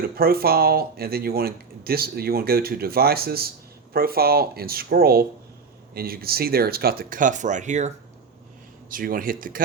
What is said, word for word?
Go to Profile, and then you want to dis, you want to go to Devices, Profile, and scroll, and you can see there it's got the cuff right here. So you're going to hit the cuff.